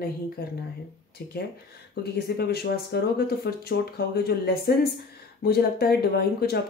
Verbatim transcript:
नहीं करना है, ठीक है। क्योंकि किसी पे विश्वास करोगे तो फिर चोट खाओगे। जो लेसन्स मुझे लगता है डिवाइन कुछ आपको